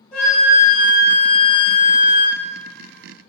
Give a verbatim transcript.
(no speech)